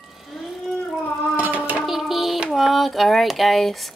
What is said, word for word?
Walk. All right, guys.